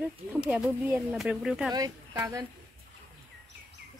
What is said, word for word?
Không thể bơ biên là bèo bèo thật. Ơi, cao lên.